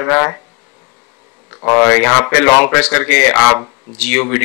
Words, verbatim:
रहा है और यहाँ पे लॉन्ग प्रेस करके आप जियो वीडियो